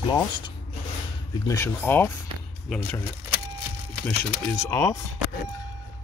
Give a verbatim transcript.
lost. Ignition off. I'm going to turn it. Ignition is off.